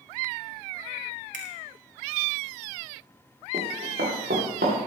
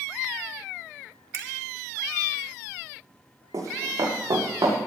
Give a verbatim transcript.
(no speech)